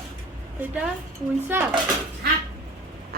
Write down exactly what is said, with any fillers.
এটা পুঁই শাক